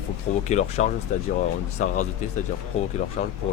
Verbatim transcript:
Il faut provoquer leur charge, c'est-à-dire, on dit ça raseter, c'est-à-dire provoquer leur charge pour